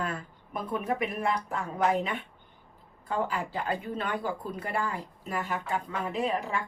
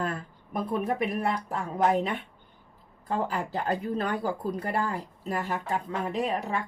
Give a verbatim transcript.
บางคนก็เป็นรักต่างวัยนะเขาอาจจะอายุน้อยกว่าคุณก็ได้นะคะกลับมาได้รัก